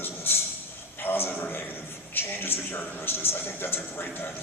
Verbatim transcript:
business, positive or negative, changes the characteristics. I think that's a great time to